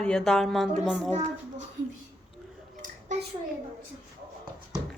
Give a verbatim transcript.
Ya darman duman oldu. Ben şuraya bakacağım.